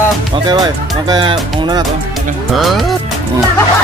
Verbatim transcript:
Oke, okay, bye. Oke, okay, mau na to. Okay. Huh? Hmm.